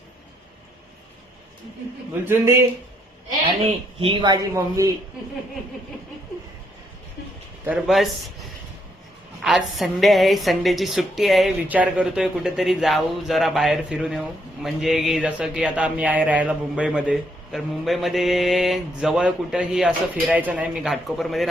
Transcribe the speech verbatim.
बुचुंदी आणि ही माझी मम्मी. तर बस आज संडे आहे, संडेची सुट्टी आहे. विचार करतोय कुठेतरी जाऊ, जरा बाहेर फिरून येऊ. म्हणजे जसं की आता मी आहे राहायला मुंबईमध्ये, तर मुंबईमध्ये जवळ कुठंही असं फिरायचं नाही. मी घाटकोपरमध्ये